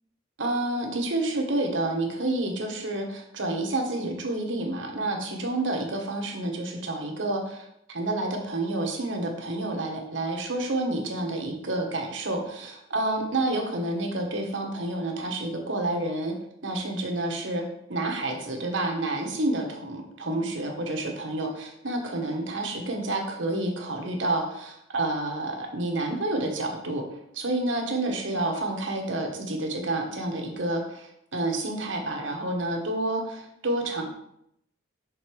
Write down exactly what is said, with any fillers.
呃，的确是对的。你可以就是转移一下自己的注意力嘛。那其中的一个方式呢，就是找一个谈得来的朋友、信任的朋友来来说说你这样的一个感受。嗯，那有可能那个对方朋友呢，他是一个过来人，那甚至呢是男孩子，对吧？男性的同同学或者是朋友，那可能他是更加可以考虑到呃你男朋友的角度。所以呢，真的是要放开的自己的这个这样的一个，呃，心态吧，然后呢，多多尝